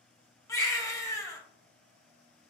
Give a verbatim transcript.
(no speech)